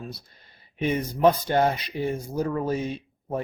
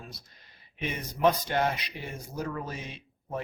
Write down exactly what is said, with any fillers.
His mustache is literally